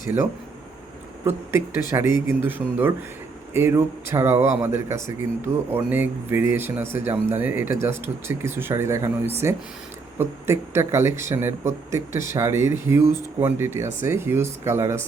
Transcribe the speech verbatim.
ছিল। প্রত্যেকটা শাড়ি কিন্তু সুন্দর। এই রূপ ছাড়াও আমাদের কাছে কিন্তু অনেক ভেরিয়েশন আছে জামদানির। এটা জাস্ট হচ্ছে কিছু শাড়ি দেখানো হয়েছে। প্রত্যেকটা কালেকশনের প্রত্যেকটা শাড়ির হিউজ কোয়ান্টিটি আছে, হিউজ কালার আছে।